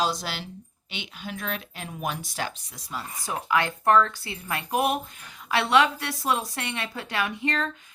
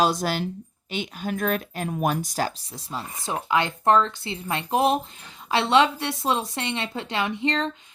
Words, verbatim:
thousand eight hundred one steps this month. So I far exceeded my goal. I love this little saying I put down here.